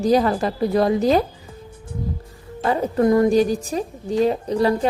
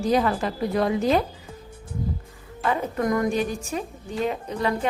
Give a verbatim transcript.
দিয়ে হালকা একটু জল দিয়ে আর একটু নুন দিয়ে দিচ্ছি, দিয়ে এগুলোকে